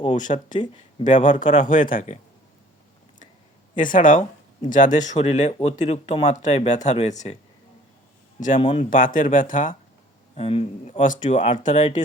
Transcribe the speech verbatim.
ঔষধটি ব্যবহার করা হয়ে থাকে। এছাড়াও যাদের শরীরে অতিরিক্ত মাত্রায় ব্যথা রয়েছে, যেমন বাতের ব্যথা, অস্টিও আর্থারাইটিস